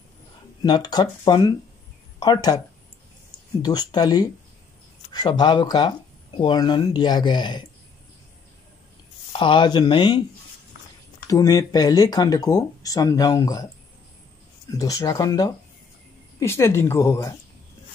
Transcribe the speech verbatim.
नटखटपन अर्थात दुष्टली स्वभाव का वर्णन दिया गया है। आज मैं तुम्हें पहले खंड को समझाऊंगा, दूसरा खंड पिछले दिन को होगा।